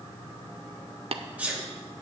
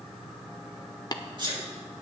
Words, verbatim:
(no speech)